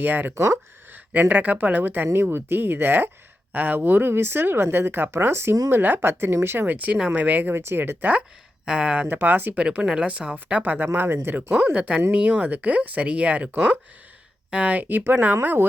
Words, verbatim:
சரியாக இருக்கும். ரெண்டரை கப் அளவு தண்ணி ஊற்றி இதை ஒரு விசில் வந்ததுக்கப்புறம் சிம்மில் பத்து நிமிஷம் வச்சு நாம் வேக வச்சு எடுத்தால் அந்த பாசிப்பருப்பு நல்லா சாஃப்டாக பதமாக வெந்திருக்கும். இந்த தண்ணியும் அதுக்கு சரியாக இருக்கும். இப்போ நாம்